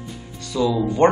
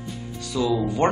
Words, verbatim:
So what